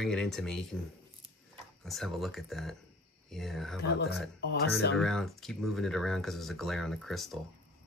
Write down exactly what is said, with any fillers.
Bring it into me. You can, let's have a look at that. Yeah, how that about that? Awesome. Turn it around, keep moving it around because there's a glare on the crystal.